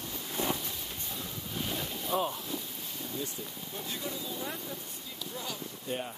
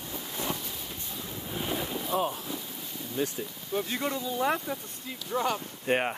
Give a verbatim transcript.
Oh, missed it. Well, if you go to the left, that's a steep drop. Yeah.